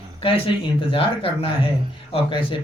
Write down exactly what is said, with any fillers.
कैसे इंतज़ार करना है और कैसे